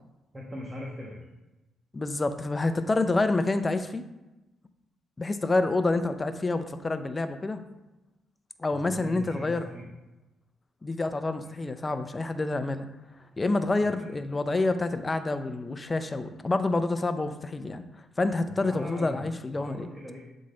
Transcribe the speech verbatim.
فانت مش عارف تنقل. بالظبط، فهتضطر تغير المكان اللي انت عايش فيه، بحيث تغير الاوضه اللي انت كنت قاعد فيها وبتفكرك باللعب وكده، او مثلا ان انت تغير. دي دي تعتبر مستحيله، صعبه، مش اي حد يقدر يعملها. يا اما تغير الوضعيه بتاعت القعده والشاشه، وبرضه الموضوع ده صعب ومستحيل يعني، فانت هتضطر توصل عايش في الجو ده.